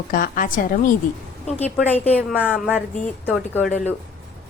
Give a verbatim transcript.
ఒక ఆచారం ఇది. ఇంక ఇప్పుడైతే మా మరిది తోటికోడలు